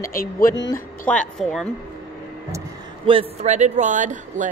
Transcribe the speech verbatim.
a wooden platform with threaded rod legs.